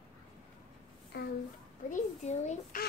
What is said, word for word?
Um, what are you doing? Ah.